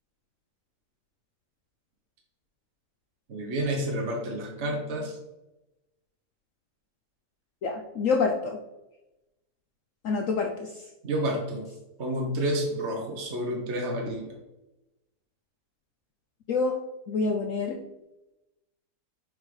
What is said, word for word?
Muy bien, ahí se reparten las cartas. Ya, yo parto. Ah, no, tú partes. Yo parto. Pongo un tres rojo sobre un tres amarillo. Yo voy a poner